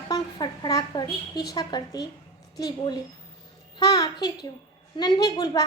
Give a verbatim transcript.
पंख फड़फड़ाकर पीछा करती तितली बोली, हाँ आखिर क्यों? नन्हे गुलबा